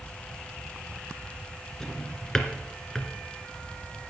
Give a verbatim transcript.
(no speech)